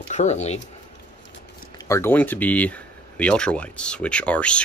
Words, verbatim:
currently are going to be the ultra whites, which are super